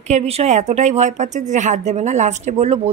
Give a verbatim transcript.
মুখের বিষয়ে এতটাই ভয় পাচ্ছে যে হাত দেবে না। লাস্টে বললো